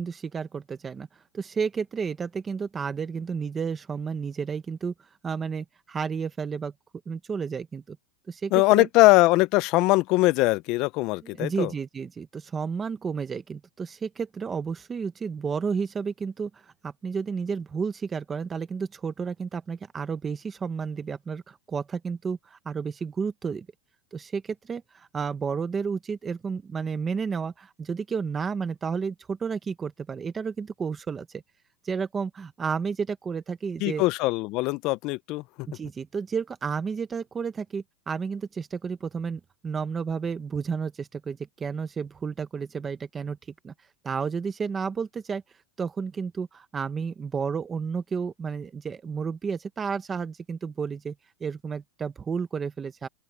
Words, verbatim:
কিন্তু স্বীকার করতে চায় না। তো সেক্ষেত্রে এটাতে কিন্তু তাদের কিন্তু নিজেদের সম্মান নিজেরাই কিন্তু আ মানে হারিয়ে ফেলে বা খু চলে যায় কিন্তু। তো অ সেক্ষেত্রে অনেকটা, অনেকটা সম্মান কমে যায় আরকি, এরকম আরকি, তাই জি, তো? জি, জি, জি। তো সম্মান কমে যায় কিন্তু। তো সেক্ষেত্রে অবশ্যই উচিত বড় হিসাবে কিন্তু আপনি যদি নিজের ভুল স্বীকার করেন তাহলে কিন্তু ছোটরা কিন্তু আপনাকে আরো বেশি সম্মান দিবে। আপনার কথা কিন্তু আরো বেশি গুরুত্ব দিবে। তো সেক্ষেত্রে আ বড়দের উচিত এরকম মানে মেনে নেওয়া। যদি কেউ না মানে তাহলে ছোটরা কি করতে পারে? এটারও কিন্তু কৌশল আছে। যেরকম আমি যেটা করে থাকি কি যে কৌশল বলেন তো আপনি একটু? জি, জি। তো যেরকম আমি যেটা করে থাকি, আমি কিন্তু চেষ্টা করি প্রথম এ নম্রভাবে বুঝানোর চেষ্টা করি যে কেন সে ভুলটা করেছে বা এটা কেন ঠিক না। তাও যদি সে না বলতে চায়, তখন কিন্তু আমি বড় অন্য কেউ মানে যে মুরুব্বি আছে তার সাহায্যে কিন্তু বলি যে এরকম একটা ভুল করে ফেলেছে।